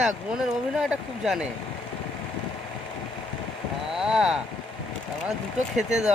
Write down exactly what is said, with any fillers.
বোনের অভিনয়টা খুব জানে। আমার দুটো খেতে দাও।